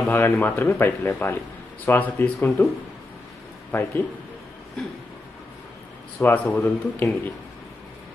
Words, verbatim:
భాగాన్ని మాత్రమే పైకి లేపాలి. శ్వాస తీసుకుంటూ పైకి, శ్వాస వదులుతూ కిందికి.